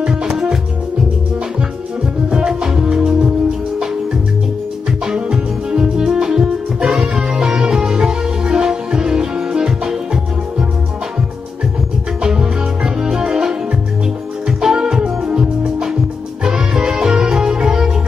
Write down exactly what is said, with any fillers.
(no speech)